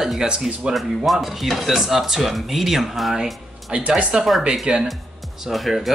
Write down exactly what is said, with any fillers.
You guys can use whatever you want. Heat this up to a medium high. I diced up our bacon, so here it goes.